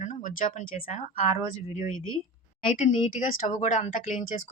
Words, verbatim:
ఉద్యాపన చేశాను ఆ రోజు వీడియో ఇది. నైట్ నీట్‌గా స్టవ్ కూడా అంతా క్లీన్ చేసుకొని